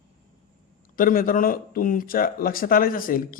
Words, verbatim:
तर मित्रांनो, तुमच्या लक्षात आलंच असेल की